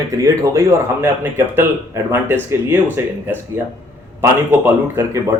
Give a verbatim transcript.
create हो गई और हमने अपने कैपिटल एडवांटेज के लिए उसे इनकेस किया, पानी को पॉल्यूट करके बर्ड्स